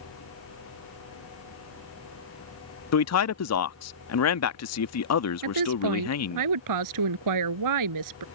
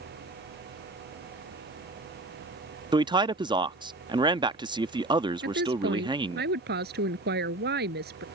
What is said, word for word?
So he tied up his ox and ran back to see if the others At were still point, really hanging. I would pause to inquire why Miss